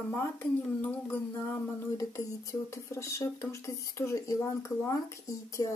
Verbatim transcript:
аромата немного на Mono Eau de Tahiti от Yves Rocher, потому что здесь тоже иланг-иланг и